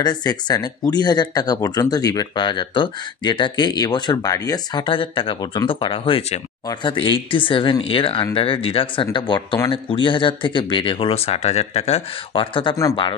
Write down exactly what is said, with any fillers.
সেকশানে কুড়ি হাজার টাকা পর্যন্ত রিবেট পাওয়া যেত, যেটাকে এবছর বাড়িয়ে ষাট হাজার টাকা পর্যন্ত করা হয়েছে। অর্থাৎ এইটটি সেভেন এর আন্ডারে ডিডাকশানটা বর্তমানে কুড়ি হাজার থেকে বেড়ে হলো ষাট হাজার টাকা। অর্থাৎ আপনার বারো